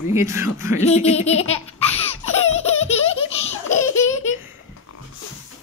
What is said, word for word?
Doing it properly.